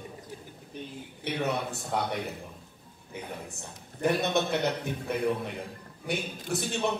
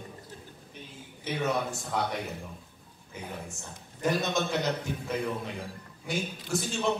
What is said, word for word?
kay, kay Ron sa kay ano, kay Liza. Dahil na magkalapit kayo ngayon, may gusto niyo bang